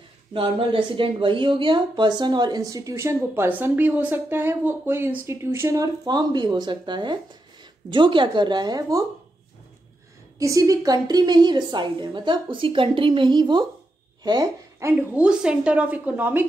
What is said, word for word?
normal resident वही हो गया, पर्सन और इंस्टीट्यूशन, वो पर्सन भी हो सकता है, वो कोई इंस्टीट्यूशन और फर्म भी हो सकता है जो क्या कर रहा है, वो किसी भी कंट्री में ही रिसाइड है, मतलब उसी कंट्री में ही वो है, and whose centre of economic